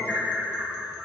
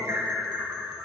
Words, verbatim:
(no speech)